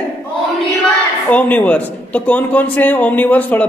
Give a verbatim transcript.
Omniverse. Omniverse तो कौन कौन से हैं ओमनिवर्स, थोड़ा